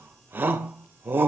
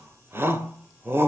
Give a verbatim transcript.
(no speech)